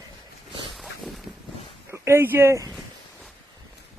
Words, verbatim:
এই যে